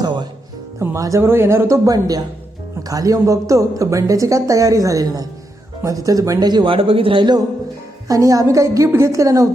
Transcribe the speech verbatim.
सवय. तर माझ्याबरोबर येणार होतो बंड्या. खाली येऊन बघतो तर बंड्याची काय तयारी झालेली नाही. मग तिथेच बंड्याची वाट बघित राहिलो आणि आम्ही काही गिफ्ट घेतलेलं नव्हतं.